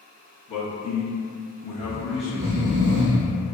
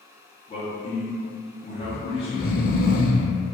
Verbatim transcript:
But in, we have reason